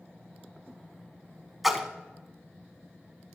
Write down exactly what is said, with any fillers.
(no speech)